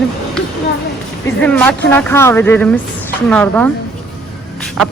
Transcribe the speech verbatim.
Bizim makine kahvelerimiz şunlardan.